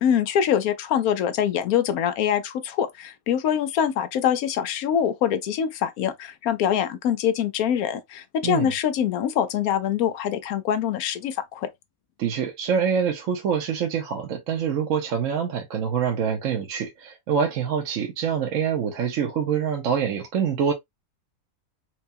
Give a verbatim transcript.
嗯，确实有些创作者在研究怎么让 A I 出错，比如说用算法制造一些小失误或者即兴反应，让表演啊更接近真人。那这样的嗯，设计能否增加温度，还得看观众的实际反馈。的确，虽然 A I 的出错是设计好的，但是如果巧妙安排，可能会让表演更有趣。那我还挺好奇，这样的 A I 舞台剧会不会让导演有更多